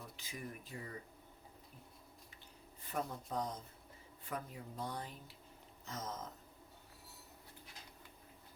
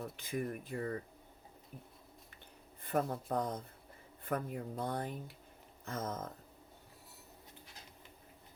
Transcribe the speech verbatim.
to your, from above, from your mind, uh,